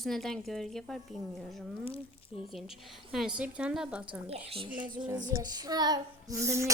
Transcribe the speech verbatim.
Neden gölge var bilmiyorum. İlginç. Neyse bir tane daha baltamı düşünmüştüm. Yaşamımız yaşar.